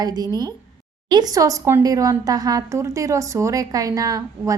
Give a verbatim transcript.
ಇದ್ದೀನಿ. ನೀರು ಸೋಸ್ಕೊಂಡಿರುವಂತಹ ತುರಿದಿರೋ ಸೋರೆಕಾಯಿನ